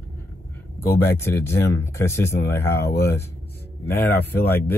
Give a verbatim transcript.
go back to the gym consistently like how I was. Now that I feel like this,